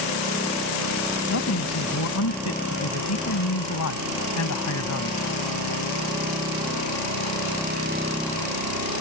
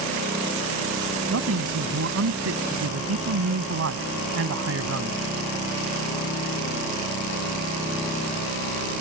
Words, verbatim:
Nothing seems more unfit to be the deeper meaning of life and the higher values.